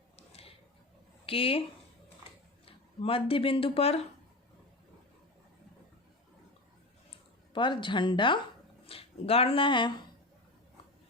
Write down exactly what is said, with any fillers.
के मध्य बिंदु पर पर झंडा गाड़ना है।